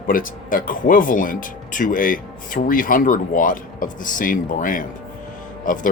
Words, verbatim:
but it's equivalent to a three hundred watt of the same brand of their